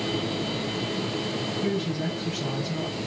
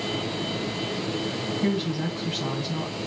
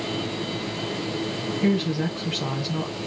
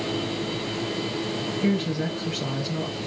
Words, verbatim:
Here's his exercise notes.